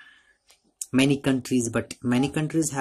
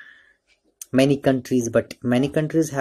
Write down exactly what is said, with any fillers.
many countries, but many countries have